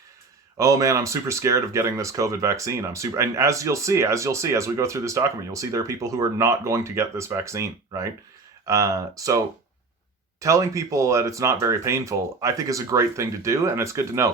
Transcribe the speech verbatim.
oh man, I'm super scared of getting this COVID vaccine. I'm super, and as you'll see, as you'll see, as we go through this document, you'll see there are people who are not going to get this vaccine, right? Uh, so telling people that it's not very painful, I think is a great thing to do, and it's good to know.